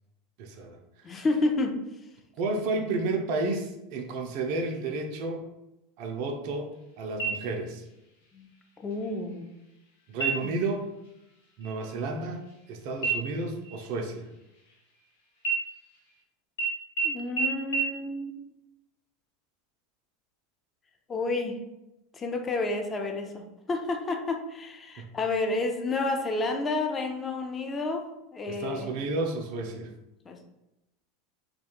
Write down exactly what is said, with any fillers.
Pesada. ¿Cuál fue el primer país en conceder el derecho al voto a las mujeres? Uh. ¿Reino Unido, Nueva Zelanda, Estados Unidos o Suecia? Mm. Uy, siento que debería saber eso. A ver, ¿es Nueva Zelanda, Reino Unido? ¿Estados eh, Unidos o Suecia? Pues,